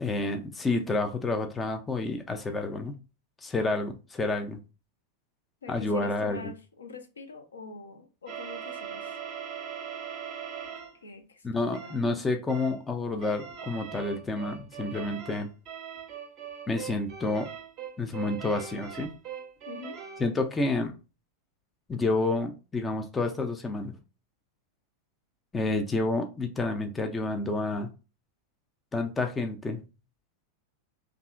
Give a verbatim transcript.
Eh, sí, trabajo, trabajo, trabajo y hacer algo, ¿no? Ser algo, ser algo, ¿Te ayudar gustaría a fumar alguien. un respiro o, o cómo quisieras que, que sea? No, no sé cómo abordar como tal el tema, simplemente me siento en ese momento vacío, ¿sí? Ujú. Siento que llevo, digamos, todas estas dos semanas, eh, llevo literalmente ayudando a tanta gente